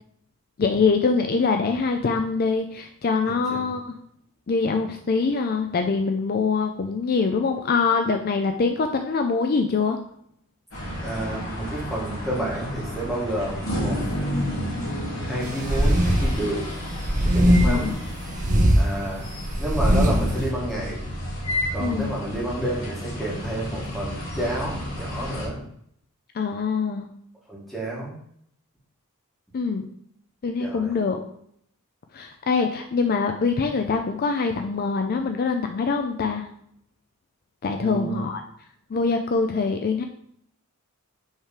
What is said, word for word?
Vậy thì tôi nghĩ là để hai trăm đi cho nó hai trăm. dư dả một xí ha, tại vì mình mua cũng nhiều đúng không? Ờ, đợt này là Tiến có tính là mua gì chưa? À, một cái phần cơ bản thì sẽ bao gồm một hai ký muối, ký đường, cái nước mắm. À, nếu mà đó là mình sẽ đi ban ngày, còn ừ. nếu mà mình đi ban đêm thì sẽ kèm thêm một phần cháo nhỏ nữa. À. Một phần cháo. Ừ, Uyên thấy cũng được. Ê, nhưng mà Uyên thấy người ta cũng có hay tặng mền á, mình có nên tặng cái đó không ta? Tại thường ừ. họ vô gia cư thì Uyên thấy